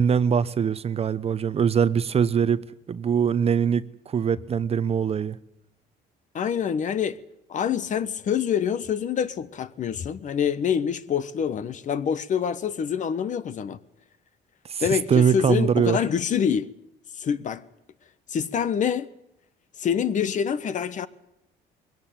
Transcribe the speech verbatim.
Neden bahsediyorsun galiba hocam? Özel bir söz verip bu nenini kuvvetlendirme olayı. Aynen yani abi sen söz veriyorsun sözünü de çok takmıyorsun. Hani neymiş boşluğu varmış. Lan boşluğu varsa sözün anlamı yok o zaman. Demek ki Sistemi sözün o kadar kandırıyor. güçlü değil. Sü- bak sistem ne? Senin bir şeyden fedakar